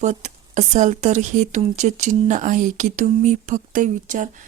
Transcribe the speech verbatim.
पत असाल तर हे तुमचे चिन्ह आहे की तुम्ही फक्त विचार